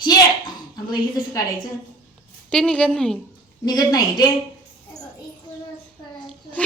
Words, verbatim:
हे कसं काढायचं ते निघत नाही निघत नाही ते